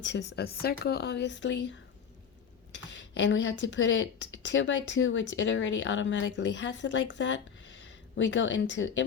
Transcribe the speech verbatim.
just a circle, obviously, and we have to put it two by two, which it already automatically has it like that. We go into